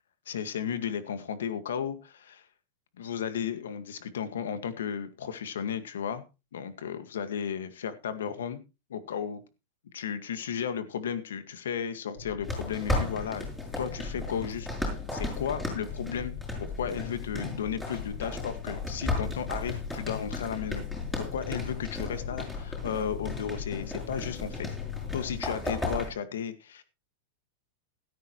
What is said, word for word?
C'est, c'est mieux de les confronter au cas où vous allez en discuter en, en tant que professionnel, tu vois. Donc, euh, vous allez faire table ronde au cas où tu, tu suggères le problème, tu, tu fais sortir le problème et puis voilà. Toi, tu fais quoi au juste? C'est quoi le problème? Pourquoi elle veut te donner plus de tâches? Parce que si ton temps arrive, tu dois rentrer à la maison. Pourquoi elle veut que tu restes là, euh, au bureau? C'est, c'est pas juste en fait. Toi aussi, tu as tes droits, tu as tes,